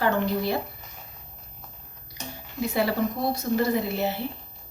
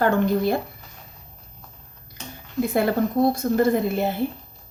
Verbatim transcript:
काढून घेऊयात. दिसायला पण खूप सुंदर झालेली आहे.